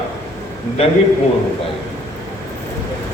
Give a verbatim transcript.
नहीं पूर्ण हो पाएगी।